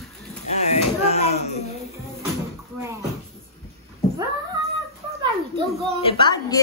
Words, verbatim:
Alright, um... If I get